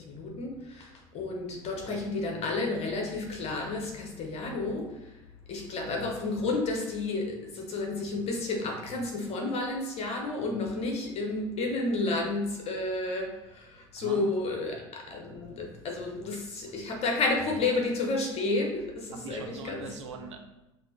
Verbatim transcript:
Minuten. Und dort sprechen die dann alle ein relativ klares Castellano. Ich glaube einfach auf dem Grund, dass die sozusagen sich ein bisschen abgrenzen von Valenciano und noch nicht im Innenland äh, so, äh, also das, ich habe da keine Probleme, die zu verstehen. Das ist eigentlich ganz... So ein